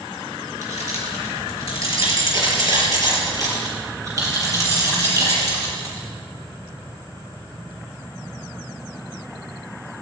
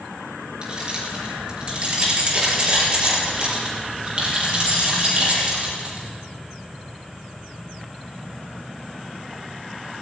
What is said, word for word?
(no speech)